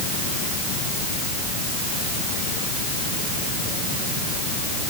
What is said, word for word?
(no speech)